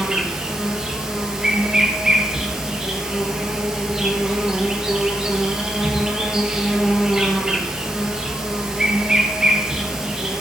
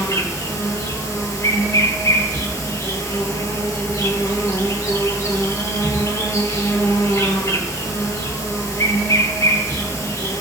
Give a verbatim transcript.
(no speech)